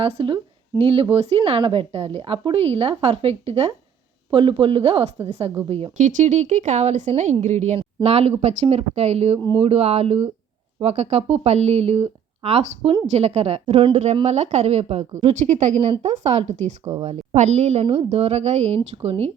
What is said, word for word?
గ్లాసులు నీళ్లు పోసి నానబెట్టాలి. అప్పుడు ఇలా పర్ఫెక్ట్గా పొల్లు పొల్లుగా వస్తుంది సగ్గుబియ్యం. కిచిడీకి కావలసిన ఇంగ్రీడియంట్: నాలుగు పచ్చిమిరపకాయలు, మూడు ఆలు, ఒక కప్పు పల్లీలు, హాఫ్ స్పూన్ జీలకర్ర, రెండు రెమ్మల కరివేపాకు, రుచికి తగినంత సాల్ట్ తీసుకోవాలి. పల్లీలను దోరగా వేయించుకొని